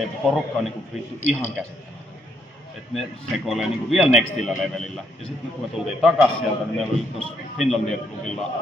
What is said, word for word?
Porukka on niinku vittu ihan käsittämättä. Et ne sekoilee niinku vielä nextillä levelillä. Ja sitten kun me tultiin takas sieltä, niin meillä oli tuossa Finlandia klubilla